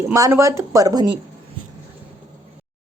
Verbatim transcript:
Manwat, Parbhani.